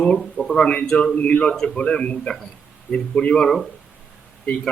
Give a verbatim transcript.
কতটা নির্লজ্জ হলে মুখ দেখায়, এর পরিবারও এই